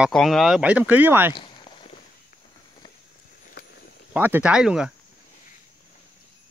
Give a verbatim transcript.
Còn bảy tám ký mày. Quá trời trái luôn à.